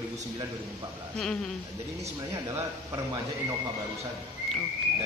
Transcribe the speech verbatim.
dua ribu sembilan dua ribu empat belas. Mm-hmm. Jadi ini sebenarnya adalah per remaja Innova barusan. Okay.